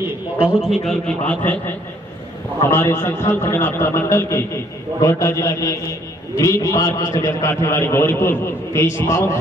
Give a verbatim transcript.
बहुत ही गर्व की बात है। हमारे संथाल परगना प्रमंडल के गोड्डा जिला के green park stadium Kathiawadi Gauripur के इस पावन